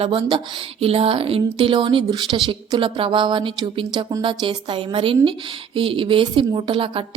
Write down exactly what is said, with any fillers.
కలబొంద ఇలా ఇంటిలోని దుష్ట శక్తుల ప్రభావాన్ని చూపించకుండా చేస్తాయి. మరిన్ని వేసి మూటలా కట్టి